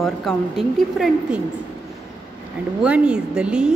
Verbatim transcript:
or counting different things. And one is the least